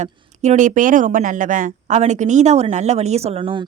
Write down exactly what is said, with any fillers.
என்னுடைய பேரை ரொம்ப நல்லவன், அவனுக்கு நீ தான் ஒரு நல்ல வழியை சொல்லணும்,